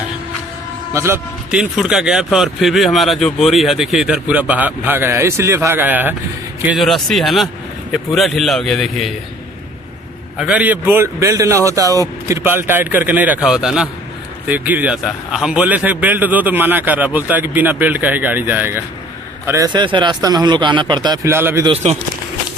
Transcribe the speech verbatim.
मतलब तीन फुट का गैप है और फिर भी हमारा जो बोरी है देखिए इधर पूरा भाग आया है। इसलिए भाग आया है कि जो रस्सी है ना ये पूरा ढीला हो गया। देखिए ये अगर ये बेल्ट ना होता, वो तिरपाल टाइट करके नहीं रखा होता ना तो ये गिर जाता। हम बोले थे बेल्ट दो तो मना कर रहा, बोलता है कि बिना बेल्ट का ही गाड़ी जाएगा। और ऐसे ऐसे रास्ता में हम लोग आना पड़ता है। फिलहाल अभी दोस्तों